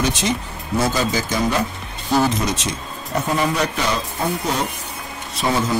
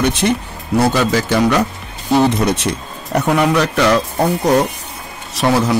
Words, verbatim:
ধরেছি, নৌকার back camera you ধরেছি। এখন আমরা একটা অঙ্ক সমাধান